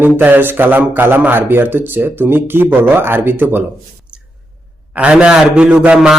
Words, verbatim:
ইন্তাজ কালাম কালাম আরবি অর্থ হচ্ছে তুমি কি বলো আরবিতে বলো। আনা আরবি লুগা মা